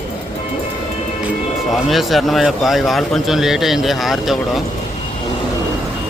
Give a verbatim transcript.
స్వామి శరణమయ్యప్ప. ఇవాళ కొంచెం లేట్ అయింది హారతి ఇవ్వడం.